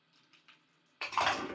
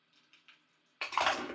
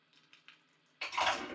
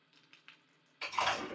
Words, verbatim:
(no speech)